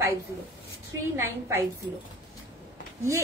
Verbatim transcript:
Five zero, three nine five zero. ये